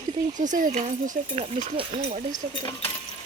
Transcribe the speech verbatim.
Kita yang susah aja, susah kena bisnis, nggak ada susah kita.